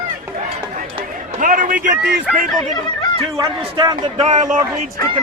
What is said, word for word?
How do we get these people to, to understand that dialogue leads to